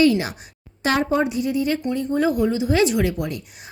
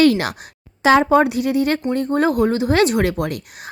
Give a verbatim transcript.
এই না, তারপর ধীরে ধীরে কুঁড়িগুলো হলুদ হয়ে ঝরে পড়ে।